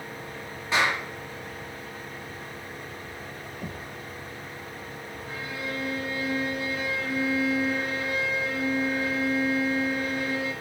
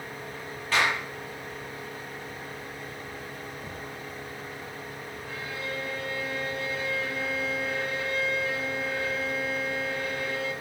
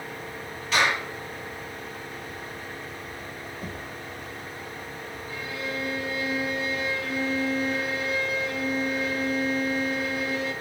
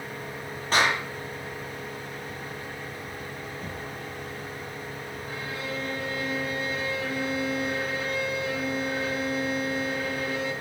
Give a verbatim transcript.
(no speech)